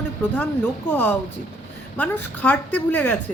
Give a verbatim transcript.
প্রধান লক্ষ্য হওয়া উচিত। মানুষ খাটতে ভুলে গেছে।